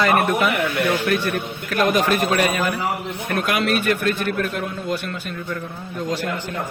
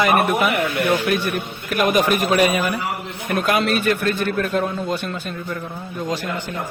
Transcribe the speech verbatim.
એની દુકાન જો ફ્રીજ કેટલા બધા ફ્રીજ પડ્યા અહીંયા મને એનું કામ એ છે ફ્રીજ રિપેર કરવાનું વોશિંગ મશીન રિપેર કરવાનું જો વોશિંગ મશીન